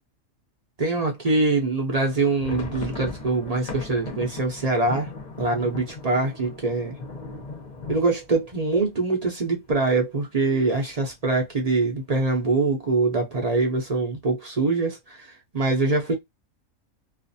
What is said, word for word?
Tenho aqui no Brasil um dos lugares que eu mais gostaria de conhecer é o Ceará, lá no Beach Park, que é... Eu não gosto tanto, muito, muito assim de praia, porque acho que as praias aqui de, de Pernambuco, da Paraíba, são um pouco sujas, mas eu já fui...